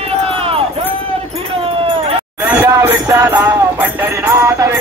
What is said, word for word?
Vitthala Pandharinath